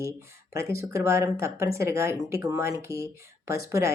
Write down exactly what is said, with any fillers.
ప్రతి శుక్రవారం తప్పనిసరిగా ఇంటి గుమ్మానికి పసుపు రాయి